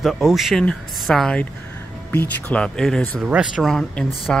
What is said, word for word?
the Oceanside Beach Club. It is the restaurant inside